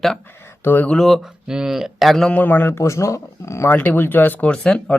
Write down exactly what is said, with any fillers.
তো এগুলো এক নম্বর মানের প্রশ্ন, মাল্টিপল চয়েস কোশ্চেন।